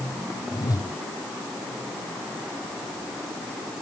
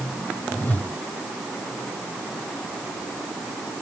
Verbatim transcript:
(no speech)